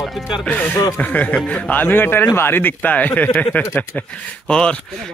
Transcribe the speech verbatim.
करते हो। आदमी का टैलेंट भारी दिखता है। और